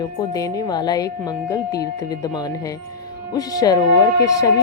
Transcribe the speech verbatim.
को देने वाला एक मंगल तीर्थ विद्यमान है। उस सरोवर के सभी